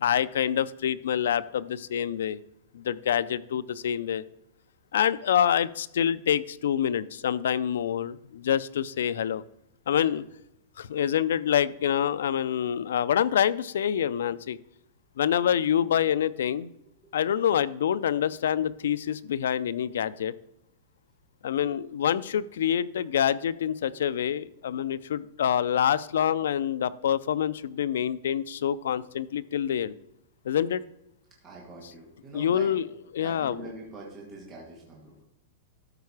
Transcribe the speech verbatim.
I kind of treat my laptop the same way, the gadget too the same way, and uh, it still takes two minutes, sometime more, just to say hello. I mean, isn't it like you know? I mean, uh, what I'm trying to say here, man. See, whenever you buy anything, I don't know. I don't understand the thesis behind any gadget. I mean, one should create a gadget in such a way. I mean, it should uh, last long and the performance should be maintained so constantly till the end, isn't it? I got you. You know, like, You'll, yeah, when, when we purchase these gadgets now, bro.